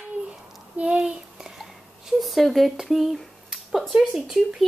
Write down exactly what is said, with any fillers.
Yay. She's so good to me. But seriously, two p